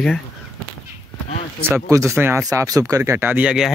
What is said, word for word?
ठीक है, सब कुछ दोस्तों यहाँ साफ सुफ करके हटा दिया गया है।